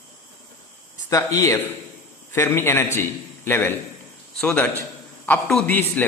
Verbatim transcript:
the E F, Fermi energy level, so that up to this level